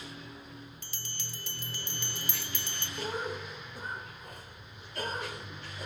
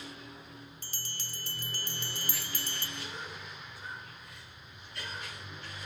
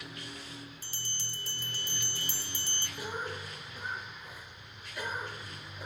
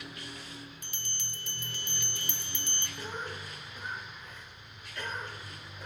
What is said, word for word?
(no speech)